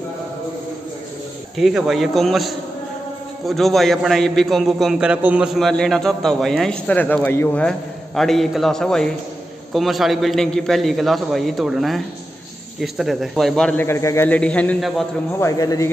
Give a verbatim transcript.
ठीक है भाई, ये कॉमर्स जो भाई अपना ये बी कॉम बू कॉम करा कॉमर्स में लेना चाहता हूँ भाई, यहाँ इस तरह था भाई। वो है आड़ी ये क्लास है भाई, कॉमर्स वाली बिल्डिंग की पहली क्लास भाई, ये तोड़ना है इस तरह से भाई। बाहर लेकर के गैलरी है, बाथरूम है भाई, गैलरी